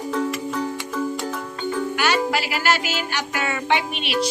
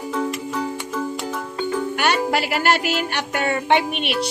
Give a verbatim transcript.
At balikan natin after five minutes.